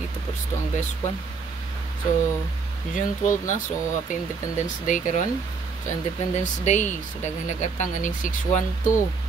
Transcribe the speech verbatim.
ito po ito ang best one. So June twelve na, so happy Independence Day karon. So Independence Day, so daghan nagatang aning six one two